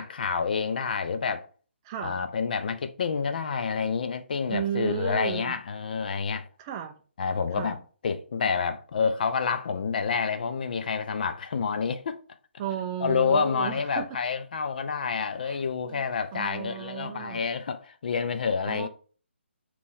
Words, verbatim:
ข่าวเองได้ หรือแบบ ค่อ่า ะ เป็นแบบ marketing ก็ได้ อะไรงี้ acting อืแบบสื่อ อะไรเงี้ย ม เออ อะไรเงี้ย ค่ะ ใช่ ผมคก็่แบบะ ติดตั้งแต่แบบ เออ เขาก็รับผมตั้งแต่แรกเลย เพราะไม่มีใครไปสมัคร มอ นี้ อ๋พอรู้ว่า มอ นี้แบบใครอ เข้าก็ได้อะ เฮ้ย ยูแค่แบบอ๋จ่ายเงินแล้วก็ไป อ เรียนไปเถอะ อะอ๋อ ไร